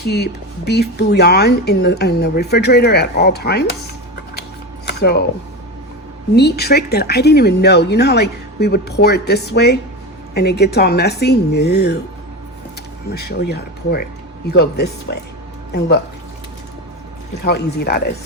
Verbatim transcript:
keep beef bouillon in the, in the refrigerator at all times. So neat trick that I didn't even know. You know how like we would pour it this way and it gets all messy? No. I'm gonna show you how to pour it. You go this way and look. Look how easy that is.